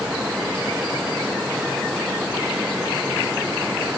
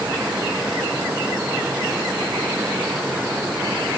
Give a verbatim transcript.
(no speech)